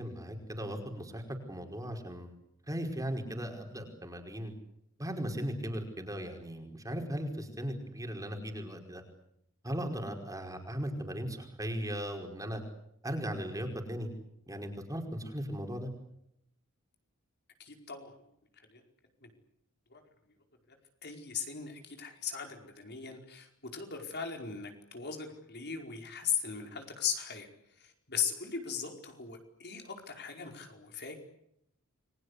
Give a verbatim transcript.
معاك كده وآخد نصيحتك في موضوع عشان خايف يعني كده أبدأ بتمارين بعد ما سنّي كبر كده، يعني مش عارف هل في السن الكبير اللي أنا فيه دلوقتي ده، هل أقدر أبقى أعمل تمارين صحية وإن أنا أرجع للياقة تاني؟ يعني أنت تعرف تنصحني في الموضوع ده؟ أكيد طبعًا، خلّينا نكمّل موضوع الرياضة ده في أي سِن أكيد هيساعدك بدنيًا، وتقدر فعلًا إنك تواظب عليه ويحسّن من حالتك الصحية. بس قُل لي بالضبط هو إيه أكتر حاجة مخوّفاك